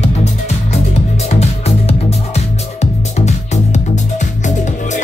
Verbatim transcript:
(no speech)